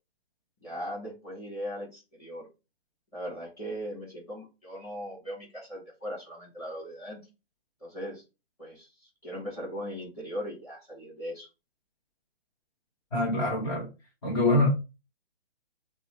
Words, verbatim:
Ya después iré al exterior. La verdad es que me siento, yo no veo mi casa desde afuera, solamente la veo desde adentro. Entonces, pues quiero empezar con el interior y ya salir de eso. Ah, claro, claro. Aunque bueno,